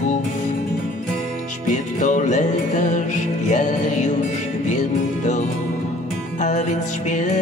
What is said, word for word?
Śpiew to lekarz, ja już wiem to, a więc śpiew.